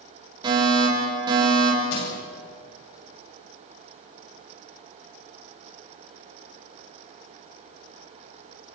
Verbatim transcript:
(no speech)